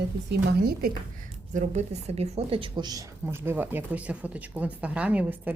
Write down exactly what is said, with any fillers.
Свій магнітик, зробити собі фоточку ж, можливо, якусь фоточку в інстаграмі виставляти.